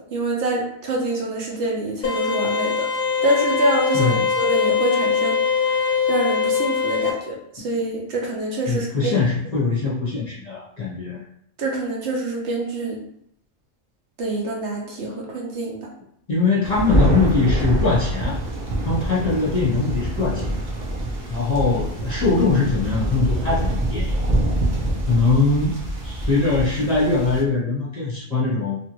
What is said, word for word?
因为在超级英雄的世界里，一切都是完美的。但是这样就像你说的，也会产生让人不幸福的感觉，所以这可能确实是不现实，会有一些不现实的感觉。这可能确实是编剧的一个难题和困境吧。因为他们的目的是赚钱，他们拍摄这个电影的目的是赚钱，然后受众是怎么样，他们就拍怎么样的电影。可能随着时代越来越，人们更喜欢这种